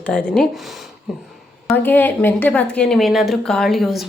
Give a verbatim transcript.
ಇದ್ದೀನಿ. ಹಾಗೆ ಮೆಂತ್ಯ ಬಾತ್ಗೆ ನೀವೇನಾದರೂ ಕಾಳು ಯೂಸ್